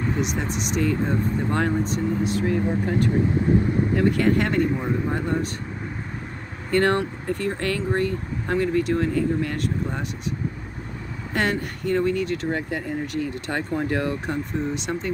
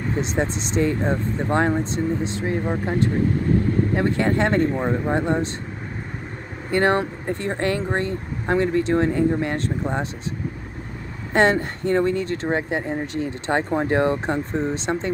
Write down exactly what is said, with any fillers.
because that's the state of the violence in the history of our country. And we can't have any more of it, right, loves? You know, if you're angry, I'm going to be doing anger management classes. And, you know, we need to direct that energy into Taekwondo, Kung Fu, something